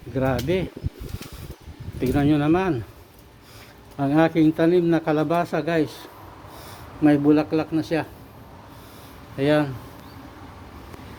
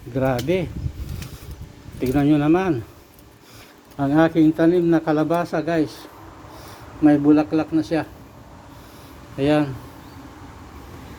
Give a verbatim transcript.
Grabe. Tignan nyo naman. Ang aking tanim na kalabasa, guys. May bulaklak na siya. Ayan.